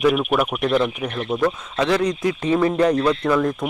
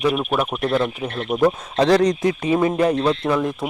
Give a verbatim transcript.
ಕೂಡ ಕೊಟ್ಟಿದ್ದಾರೆ ಅಂತಲೇ ಹೇಳ್ಬೋದು. ಅದೇ ರೀತಿ ಟೀಮ್ ಇಂಡಿಯಾ ಇವತ್ತಿನಲ್ಲಿ